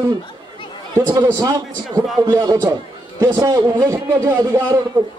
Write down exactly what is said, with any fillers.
त्यसमा चाहिँ समावेशीका कुराहरू ल्याएको छ। त्यसमा उल्लेखनीय अधिकारहरू